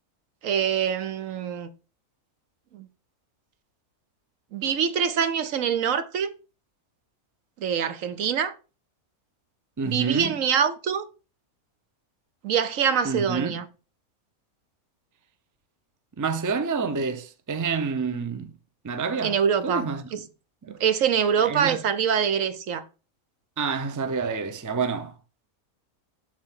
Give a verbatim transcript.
Eh, viví tres años en el norte de Argentina. Uh-huh. Viví en mi auto. Viajé a Macedonia. Uh-huh. ¿Macedonia dónde es? ¿Es en Arabia? En Europa. Es, es en Europa, es, es arriba de Grecia. Ah, es arriba de Grecia. Bueno,